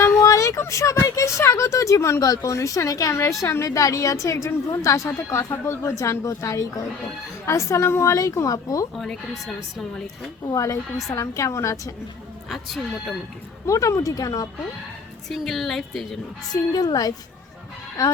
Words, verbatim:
আসসালামু আলাইকুম, সবাইকে স্বাগত জীবন গল্প অনুষ্ঠানে। ক্যামেরার সামনে দাঁড়িয়ে আছে একজন বোন, তার সাথে কথা বলবো, জানবো তারই গল্প। আসসালামু আলাইকুম আপু। ওয়ালাইকুম আসসালাম। আসসালামু আলাইকুম। ওয়ালাইকুম সালাম। কেমন আছেন? আছি মোটামুটি। মোটামুটি কেন আপু? সিঙ্গেল লাইফ, এই জন্য। Single life